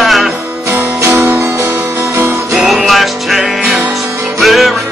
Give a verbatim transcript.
One last chance, America.